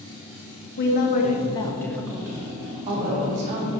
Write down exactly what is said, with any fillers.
We lowered it without difficulty, although it was not